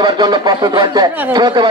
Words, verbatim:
জন্য প্রস্তুত রয়েছে।